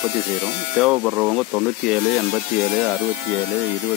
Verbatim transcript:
உற்பத்தி செய்கிறோம். தேவைப்படுறவங்க தொண்ணூற்றி ஏழு எண்பத்தி ஏழு அறுபத்தி ஏழு இருபத்தி